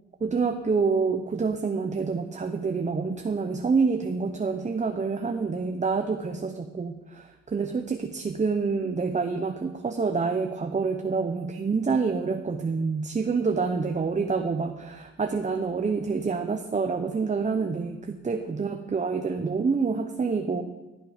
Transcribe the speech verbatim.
고등학교 고등학생만 돼도 막 자기들이 막 엄청나게 성인이 된 것처럼 생각을 하는데 나도 그랬었었고 근데 솔직히 지금 내가 이만큼 커서 나의 과거를 돌아보면 굉장히 어렸거든. 지금도 나는 내가 어리다고 막 아직 나는 어린이 되지 않았어라고 생각을 하는데 그때 고등학교 아이들은 너무 학생이고